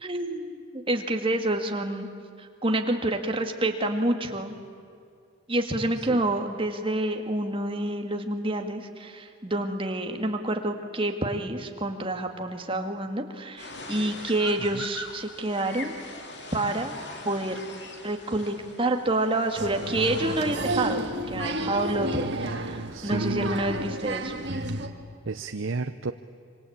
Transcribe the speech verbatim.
Es que es eso, son una cultura que respeta mucho. Y esto se me Sí. quedó desde uno de los mundiales, donde no me acuerdo qué país contra Japón estaba jugando, y que ellos se quedaron para poder recolectar toda la basura que ellos no habían dejado, que había dejado el otro. No sé si Sí, alguna vez viste eso. Es cierto.